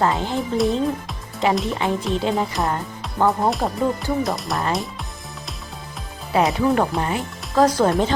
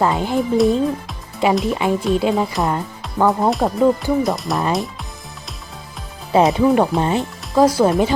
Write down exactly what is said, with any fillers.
สายให้บลิงก์กันที่ ไอ จี ได้นะคะมาพร้อมกับรูปทุ่งดอกไม้แต่ทุ่งดอกไม้ก็สวยไม่เท่า